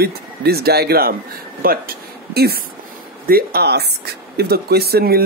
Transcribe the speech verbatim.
with this diagram. But if they ask, if the question will